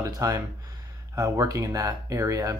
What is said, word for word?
of time uh, working in that area.